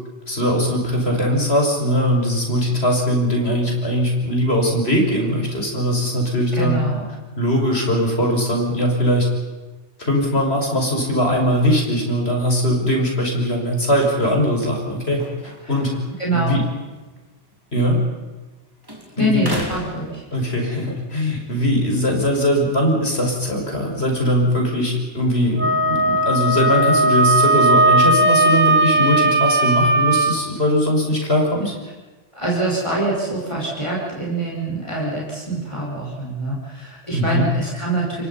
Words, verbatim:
Dass du da auch so 'ne Präferenz hast, ne, und dieses Multitasking-Ding eigentlich eigentlich lieber aus dem Weg gehen möchtest, ne? Das ist natürlich dann Genau. logisch, weil bevor du's dann, ja, vielleicht fünfmal machst, machst du's lieber einmal richtig, ne, und dann hast du dementsprechend wieder mehr Zeit für andere Sachen, okay. Und Genau. wie ja? Ne, ne, frag ruhig. Okay. Wie seit seit seit wann ist das circa? Seit du dann wirklich irgendwie also, seit wann kannst du dir das circa so einschätzen, dass du dann wirklich Multitasking machen musstest, weil du sonst nicht klarkommst? Also, das war jetzt so verstärkt in den, äh, letzten paar Wochen, ne? Ich meine, Mhm. es kann natür